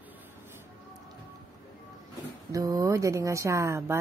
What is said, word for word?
Duh, jadi gak sabar